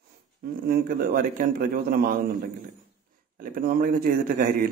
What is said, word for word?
നിങ്ങൾക്കത് വരയ്ക്കാൻ പ്രചോദനമാകുന്നുണ്ടെങ്കിൽ, അല്ലെങ്കിൽ പിന്നെ നമ്മളിങ്ങനെ ചെയ്തിട്ട് കാര്യമില്ല.